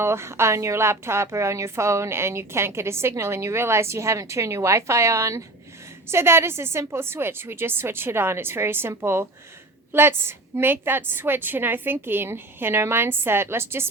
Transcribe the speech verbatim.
on your laptop or on your phone and you can't get a signal and you realize you haven't turned your Wi-Fi on. So that is a simple switch. We just switch it on. It's very simple. Let's make that switch in our thinking, in our mindset. Let's just